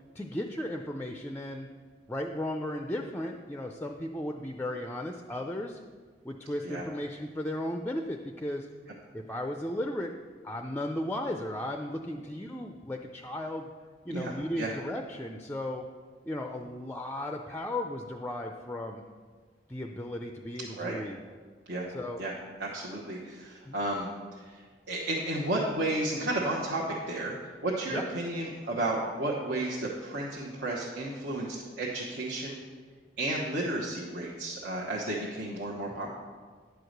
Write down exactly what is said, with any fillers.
to get your information. And right, wrong, or indifferent, you know, some people would be very honest, others would twist yeah. information for their own benefit, because if I was illiterate, I'm none the wiser. I'm looking to you like a child, you know, yeah. needing yeah. direction. So, you know, a lot of power was derived from the ability to be able right. to read. Yeah, so, yeah, absolutely. Um, in, in what ways, and kind of on topic there, what's your yep. opinion about what ways the printing press influenced education and literacy rates uh, as they became more and more popular?